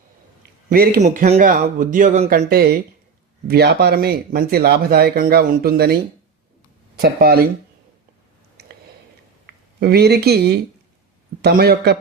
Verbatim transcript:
వీరికి ముఖ్యంగా ఉద్యోగం కంటే వ్యాపారమే మంచి లాభదాయకంగా ఉంటుందని చెప్పాలి. వీరికి తమ యొక్క